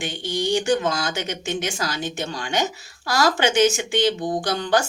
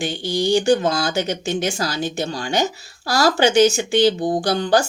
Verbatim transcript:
ഏത് വാതകത്തിൻ്റെ സാന്നിധ്യമാണ് ആ പ്രദേശത്തെ ഭൂകമ്പ